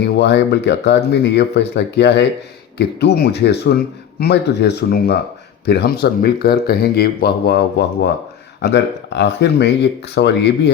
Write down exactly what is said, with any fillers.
हुआ है, बल्कि अकादमी ने यह फैसला किया है कि तू मुझे सुन, मैं तुझे सुनूंगा, फिर हम सब मिलकर कहेंगे वाह वाह वाह वाह। अगर आखिर में ये सवाल ये भी है